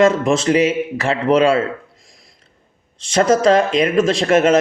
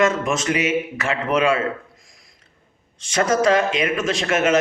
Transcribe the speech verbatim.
ಭೋಸ್ಲೆ ಘಾಟ್ ಬೋರಾಳ್ ಸತತ ಎರಡು ದಶಕಗಳ